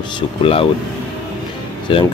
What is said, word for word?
suku laut. Sedangkan